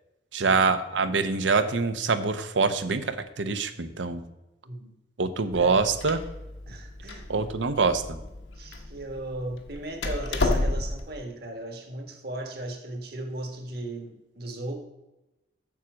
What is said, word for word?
Já a berinjela tem um sabor forte, bem característico, então ou tu gosta ou tu não gosta. E o pimenta, eu tenho essa relação com ele, cara. Eu acho muito forte, eu acho que ele tira o gosto de, dos outros.